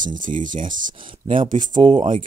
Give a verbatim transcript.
enthusiasts. Now, before I